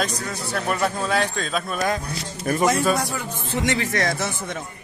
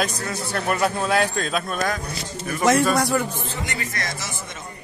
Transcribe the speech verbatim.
like subscribe गरिराख्नु होला यस्तो हेरिराख्नु होला हेर्नु सक्नुहुन्छ सुन्ने बिर्से जन सोधेर